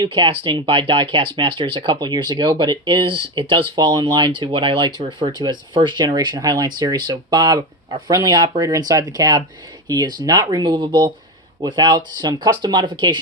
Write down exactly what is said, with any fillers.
new casting by Diecast Masters a couple years ago, but it is it does fall in line to what I like to refer to as the first generation Highline series. So Bob, our friendly operator inside the cab, he is not removable without some custom modification